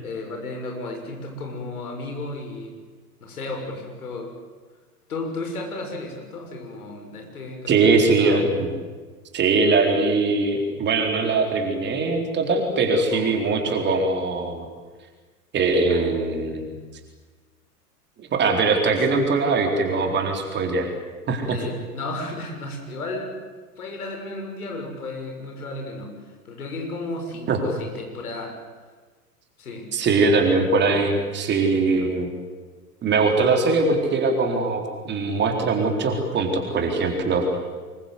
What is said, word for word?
eh, va teniendo como distintos como amigos y no sé, o por ejemplo, tú, tú viste harto la serie, ¿cierto? Así como este capítulo. Sí, sí, yo- sí, la vi, bueno, no la terminé en total, pero sí vi mucho como... eh, ah, pero ¿hasta qué temporada viste? Como para no spoilear. Eh, no, no sé, igual puede que la termine algún día, pero puede, muy probable que no. Pero creo que hay como cinco o seis temporadas. Sí. Sí, yo también por ahí, sí. Me gustó la serie porque era como muestra muchos puntos, por ejemplo.